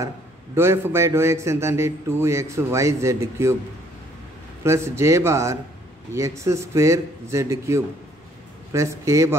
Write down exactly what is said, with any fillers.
do F by do X ఎంత అండి two X why Z cube plus J bar X square Z cube plus K bar